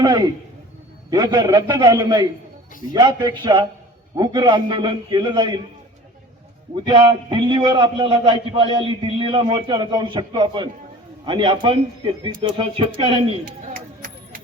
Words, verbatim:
नाही, हे जर रद्द झालं नाही यापेक्षा उग्र आंदोलन केलं जाईल. उद्या दिल्लीवर आपल्याला जायची पाळी आली, दिल्लीला मोर्चाला जाऊ शकतो आपण. आणि आपण जसं शेतकऱ्यांनी